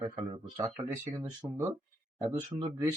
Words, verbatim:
কালারের উপর চারটা ড্রেসই কিন্তু সুন্দর, এত সুন্দর ড্রেস